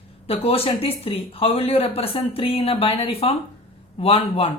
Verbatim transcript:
The quotient is three. How will you represent three in a binary form? one, one.